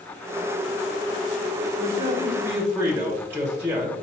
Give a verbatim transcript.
We don't feel freedom just yet.